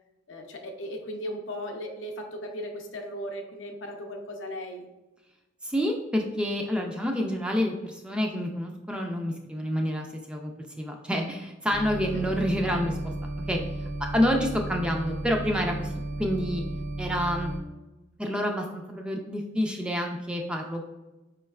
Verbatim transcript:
Ehm, cioè e e quindi è un po' le le hai fatto capire questo errore, quindi ha imparato qualcosa lei? Sì, perché allora diciamo che in generale le persone che mi conoscono non mi scrivono in maniera ossessiva compulsiva, cioè sanno che non riceveranno risposta, okay. A ad oggi sto cambiando, però prima era così, quindi era per loro abbastanza proprio difficile anche farlo.